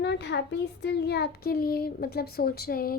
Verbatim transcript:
not happy still, ये आपके लिए मतलब सोच रहे हैं